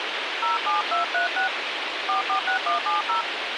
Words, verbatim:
(no speech)